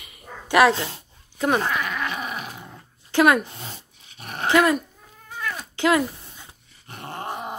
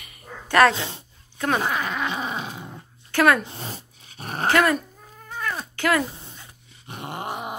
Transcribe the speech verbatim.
Tiger, come on. Come on. Come on. Come on.